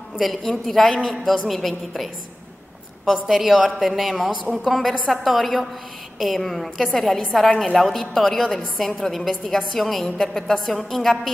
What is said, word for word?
del Inti Raymi dos mil veintitrés. Posterior tenemos un conversatorio eh, que se realizará en el auditorio del Centro de Investigación e Interpretación INGAPI